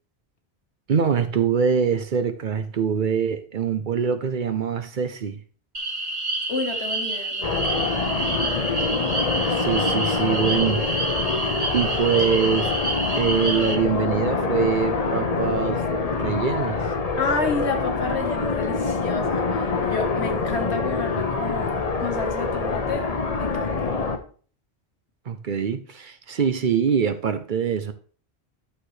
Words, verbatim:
No, estuve cerca, estuve en un pueblo que se llamaba Ceci. Uy, no tengo ni idea, en verdad. Sí, sí, sí, bueno. Y pues eh, la bienvenida fue papas rellenas. Ay, la papa rellena es deliciosa. Yo me encanta comerla con, con salsa de tomate. Me encanta. Ok. Sí, sí, y aparte de eso.